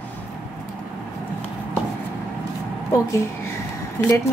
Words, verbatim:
Okay, let me